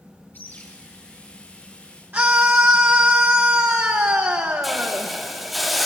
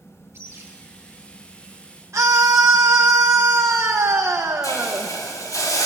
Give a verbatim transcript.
(no speech)